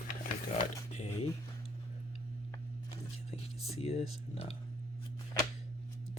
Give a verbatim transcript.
I got a, I think you can see this, no.